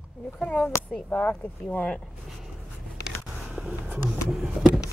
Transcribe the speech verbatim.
You can move the seat back if you want.